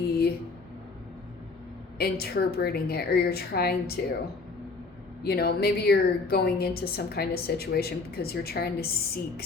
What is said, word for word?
interpreting it, or you're trying to, you know, maybe you're going into some kind of situation because you're trying to seek